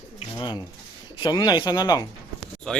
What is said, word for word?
Ayan. Siyam na, isa na lang. So,